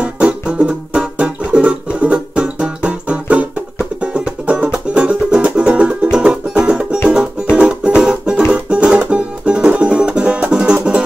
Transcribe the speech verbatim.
(no speech)